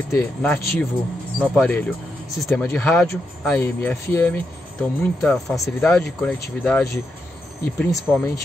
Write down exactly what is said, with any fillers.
ter nativo no aparelho sistema de rádio, A M e F M, então muita facilidade de conectividade e principalmente